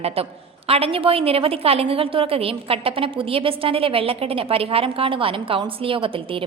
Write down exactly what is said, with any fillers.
കണ്ടെത്തും. അടഞ്ഞുപോയി നിരവധി കലുങ്ങുകൾ തുറക്കുകയും കട്ടപ്പന പുതിയ ബസ് സ്റ്റാൻഡിലെ വെള്ളക്കെട്ടിന് പരിഹാരം കാണുവാനും കൗൺസിൽ യോഗത്തിൽ തീരുമാനിച്ചു.